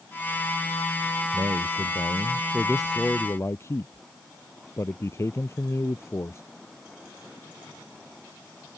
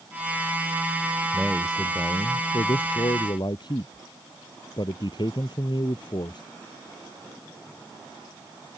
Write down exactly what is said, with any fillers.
"Nay," said Balin, "for this sword will I keep, but it be taken from me with force."